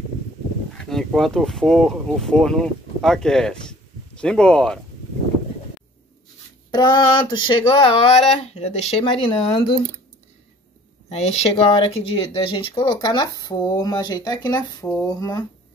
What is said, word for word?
enquanto o forno, o forno aquece. Simbora! Pronto, chegou a hora, já deixei marinando. Aí chegou a hora aqui de da gente colocar na forma, ajeitar aqui na forma.